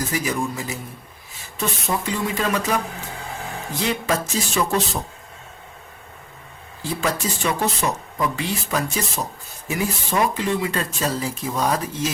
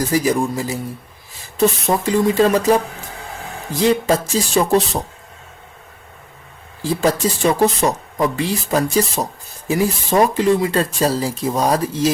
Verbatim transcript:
से जरूर मिलेंगी। तो सौ किलोमीटर मतलब ये पच्चीस चौको सौ, ये पच्चीस चौको सौ और बीस पंचे सौ, यानी सौ किलोमीटर चलने के बाद ये